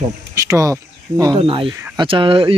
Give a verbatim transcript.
Stop নাই। আচ্ছা